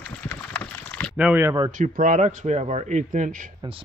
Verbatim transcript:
Now we have our two products. We have our eighth inch and